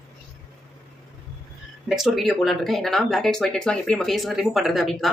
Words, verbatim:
Next ஒரு video போலான்னு இருக்கேன். என்னன்னா பிளாக் ஹெட்ஸ் ஒயிட் ஹெட்ஸ்லாம் எப்படி நம்ம ஃபேஸ்ல ரிமூவ் பண்றது அப்படின்னு தான்.